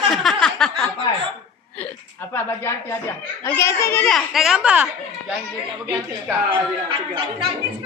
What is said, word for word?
Apa? Apa bagi aunty hadiah? Okey, saya dia dah. Tak gambar. Jangan kita bagi aunty kau.